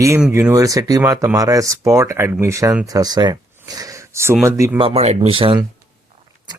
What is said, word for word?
Dim યુનિવર્સિટીમાં તમારા spot admission થશે. સુમનદીપમાં પણ એડમિશન